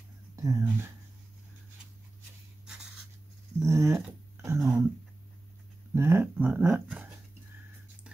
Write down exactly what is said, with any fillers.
down there and on there like that.